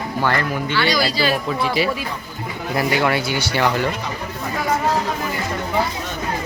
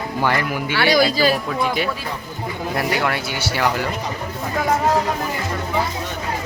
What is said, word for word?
মায়ের মন্দিরের একদম অপোজিটে। এখান থেকে অনেক জিনিস নেওয়া হলো।